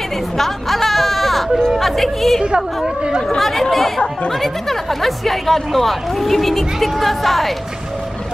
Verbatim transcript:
ですか？あらー、あ、ぜひ晴れて晴れてからかな、試合があるのは。ぜひ見に来てください。